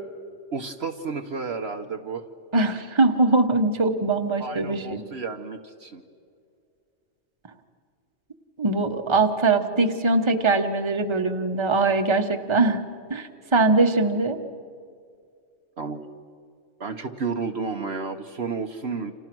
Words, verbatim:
Usta sınıfı herhalde bu. Çok bambaşka Aynı bir şey. boss'u yenmek için. Bu alt taraf diksiyon tekerlemeleri bölümünde. Ay gerçekten. Sen de şimdi. Tamam. Ben çok yoruldum ama ya. Bu son olsun mu?